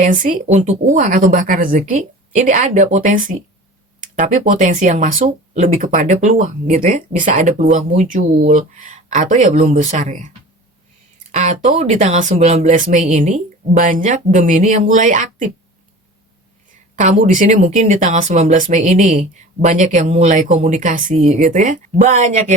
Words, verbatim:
potensi untuk uang atau bahkan rezeki, ini ada potensi. Tapi potensi yang masuk lebih kepada peluang gitu ya. Bisa ada peluang muncul, atau ya belum besar ya. Atau di tanggal sembilan belas Mei ini, banyak Gemini yang mulai aktif. Kamu di sini mungkin di tanggal sembilan belas Mei ini, banyak yang mulai komunikasi gitu ya. Banyak yang